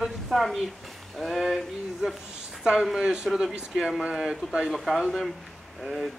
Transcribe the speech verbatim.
rodzicami i ze z całym środowiskiem tutaj lokalnym.